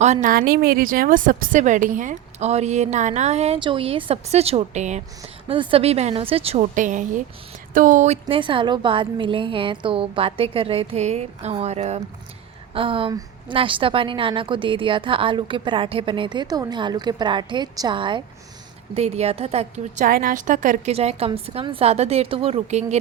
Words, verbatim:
और नानी मेरी जो है वो सबसे बड़ी हैं और ये नाना हैं जो ये सबसे छोटे हैं, मतलब सभी बहनों से छोटे हैं ये। तो इतने सालों बाद मिले हैं तो बातें कर रहे थे और आ, नाश्ता पानी नाना को दे दिया था। आलू के पराठे बने थे तो उन्हें आलू के पराठे चाय दे दिया था ताकि वो चाय नाश्ता करके जाए, कम से कम ज़्यादा देर तो वो रुकेंगे